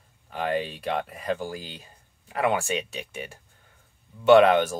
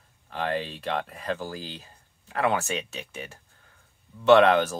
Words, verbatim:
I got heavily, I don't want to say addicted, but I was a